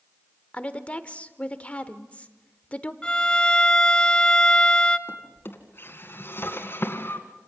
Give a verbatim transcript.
Under the decks were the cabins. The door